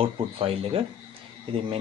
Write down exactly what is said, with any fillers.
output file lega idi